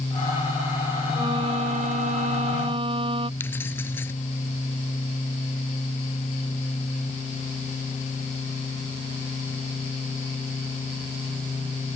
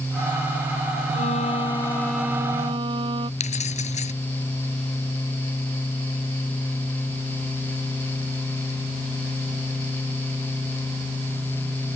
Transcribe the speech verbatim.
(no speech)